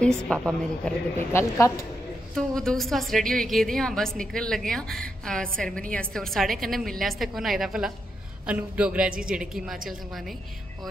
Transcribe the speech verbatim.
Please पापा मेरी कर दे पे गल कट। तो दोस्तों अस रेडी होई गेदे हां, बस निकलन लगे हां सैरेमनी आस्ते। और साढ़े कन्नै मिलने आस्ते कौन आए दा भला? अनूप डोगरा जी जेह्ड़े कि हिमाचल थमां ने। और